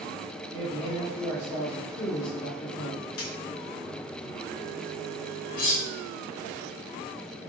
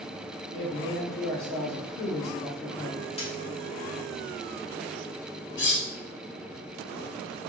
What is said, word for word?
Amen to ourselves too is not the time.